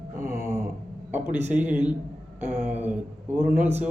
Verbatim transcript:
அப்படி செய்கையில் ஒரு நாள் சிவ